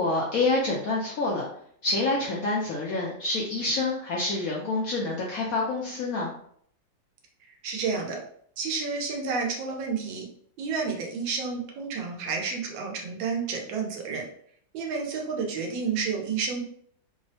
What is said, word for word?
我 A I 诊断错了，谁来承担责任？是医生还是人工智能的开发公司呢？是这样的，其实现在出了问题，医院里的医生通常还是主要承担诊断责任，因为最后的决定是由医生